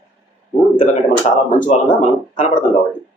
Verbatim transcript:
ఇతరుల కంటే మనం చాలా మంచి వాళ్ళంగా మనం కనపడతాం కాబట్టి